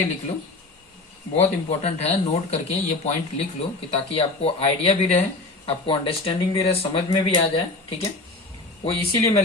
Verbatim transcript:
लिख लो, बहुत इंपॉर्टेंट है, नोट करके ये पॉइंट लिख लो कि ताकि आपको आइडिया भी रहे, आपको अंडरस्टैंडिंग भी रहे, समझ में भी आ जाए। ठीक है, वो इसीलिए मैं